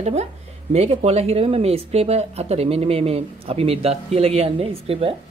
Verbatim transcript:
මේක කොළ හිර වෙම මේ ස්ක්‍රේපර් අතරේ මෙන්න මේ මේ අපි මේ දත් කියලා කියන්නේ ස්ක්‍රේපර්